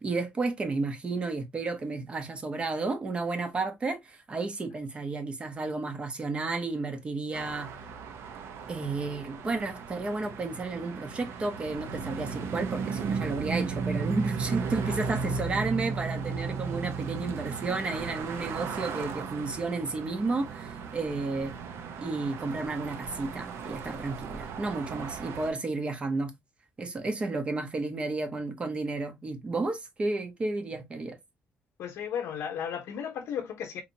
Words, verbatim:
Y después, que me imagino y espero que me haya sobrado una buena parte, ahí sí pensaría quizás algo más racional y invertiría. Eh, bueno, estaría bueno pensar en algún proyecto, que no te sabría decir cuál, porque si no ya lo habría hecho, pero algún proyecto, quizás asesorarme para tener como una pequeña inversión ahí en algún negocio que, que funcione en sí mismo, eh, y comprarme alguna casita y estar tranquila, no mucho más, y poder seguir viajando. Eso, eso es lo que más feliz me haría con, con dinero. ¿Y vos qué, qué dirías que harías? Pues sí, bueno, la, la, la primera parte yo creo que sí